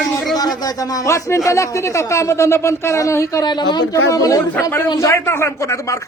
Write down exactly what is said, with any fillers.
पाच मिनिटं लागते का कामधंदा बंद करायला हे करायला